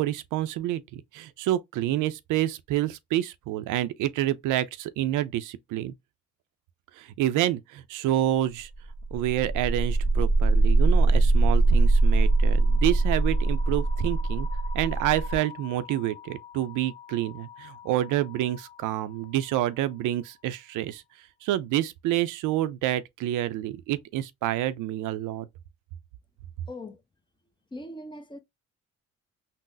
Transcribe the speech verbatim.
responsibility. So clean space feels peaceful and it reflects inner discipline. Even shows were arranged properly. You know, small things matter. This habit improved thinking, and I felt motivated to be cleaner. Order brings calm, disorder brings stress. So, this place showed that clearly. It inspired me a lot. Oh, cleanliness is